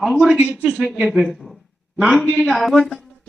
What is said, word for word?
ಅವ್ರಿಗೆ ಹೆಚ್ಚು ಸಂಖ್ಯೆ ಬೇಕು. ನಮ್ಗೆ ಇಲ್ಲಿ ಅರವತ್ತ